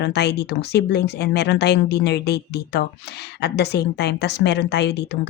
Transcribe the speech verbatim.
meron tayo ditong siblings, and meron tayong dinner date dito at the same time. Tas meron tayo ditong